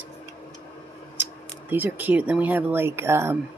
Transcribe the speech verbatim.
These are cute. Then we have like um,